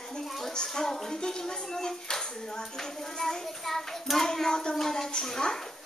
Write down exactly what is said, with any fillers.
ね、お力を降りてきますので通路を開けてください。前のお友達は